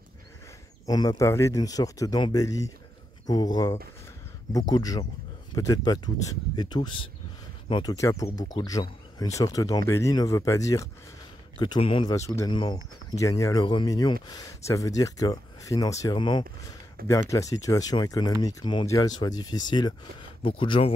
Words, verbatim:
On m'a parlé d'une sorte d'embellie pour euh, beaucoup de gens. Peut-être pas toutes et tous, mais en tout cas pour beaucoup de gens. Une sorte d'embellie ne veut pas dire que tout le monde va soudainement gagner à l'euro million. Ça veut dire que financièrement, bien que la situation économique mondiale soit difficile, beaucoup de gens vont